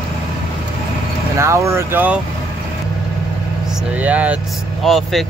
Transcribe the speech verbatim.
an hour ago. So yeah, it's all fixed.